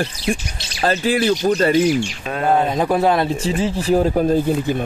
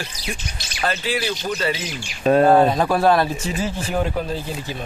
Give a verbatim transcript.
until you put a ring. Na kwanza anadichidiki shiori kwanza hiki ndikima.